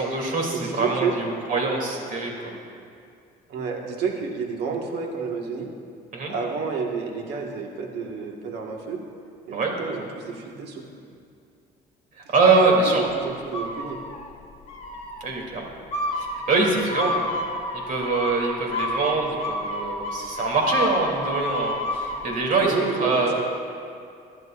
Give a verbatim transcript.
Ce genre de choses, c'est vraiment lié aux croyances, c'est terrible. Ouais, dis-toi qu'il y a des grandes forêts comme l'Amazonie. Mmh. Avant, il y avait, les gars, ils n'avaient pas de, pas d'armes à feu. Et ouais. Maintenant, ils ont tous des fusils d'assaut. Ah, bien sûr. Oui, clair. Bah oui, c'est clair. Ils peuvent, euh, ils peuvent les vendre, ils peuvent, euh, c'est un marché, hein, de rien. Il y a des gens, ils sont très...